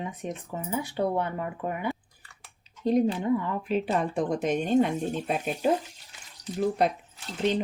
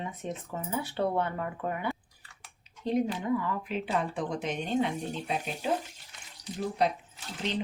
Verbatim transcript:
ಸೇರಿಸ್ಕೊಳ್ಳೋಣ. Stove on ಮಾಡ್ಕೊಳ್ಳೋಣ. ಇಲ್ಲಿ ನಾನು ಹಾಫ್ ಲೀಟ್ರ್ ಹಾಲು ತೊಗೋತಾ ಇದ್ದೀನಿ. Nandini packet blue pack green